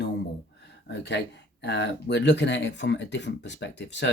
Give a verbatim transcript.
normal. Okay, uh, we're looking at it from a different perspective. So